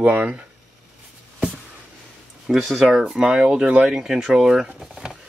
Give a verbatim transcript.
on. This is our my older lighting controller